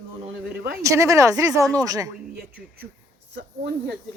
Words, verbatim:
Воно не вириває. Чи не вириває? Зрізав ножи. Он я